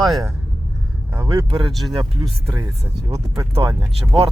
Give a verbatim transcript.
Випередження плюс тридцять. І от питання, чи варто